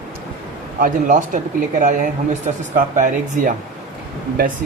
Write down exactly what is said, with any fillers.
आज हम last topic लेकर आए हैं होमियोस्टैसिस का पैरेक्सिया बेसिक